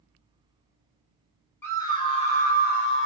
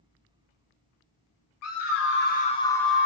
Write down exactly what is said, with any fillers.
(no speech)